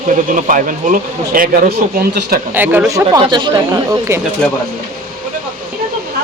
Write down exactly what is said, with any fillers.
আপনাদের জন্য পাইবেন হলো এগারোশো পঞ্চাশ টাকা। এগারোশো পঞ্চাশ টাকা। ওকে, ফ্লেভার আছে।